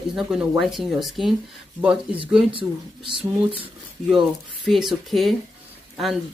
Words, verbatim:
It's not going to whiten your skin, but it's going to smooth your face, okay? And